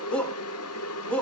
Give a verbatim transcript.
(no speech)